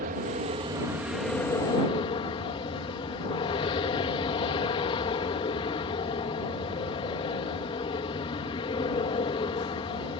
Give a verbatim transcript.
(no speech)